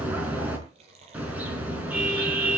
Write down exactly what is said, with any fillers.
(no speech)